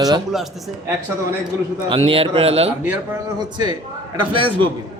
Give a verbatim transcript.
সবগুলো আসতেছে একসাথে অনেকগুলো সুতা। আর নিয়ার প্যারালাল আর নিয়ার প্যারালাল হচ্ছে এটা ফ্ল্যাশ ববিন।